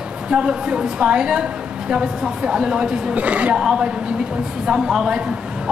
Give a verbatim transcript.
Ich glaube, für uns beide, ich glaube, es ist auch für alle Leute so, die hier arbeiten und die mit uns zusammenarbeiten,